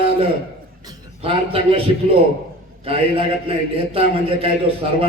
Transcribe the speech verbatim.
फार चांगलं शिकलो, काही लागत नाही. नेता म्हणजे काय तो सर्व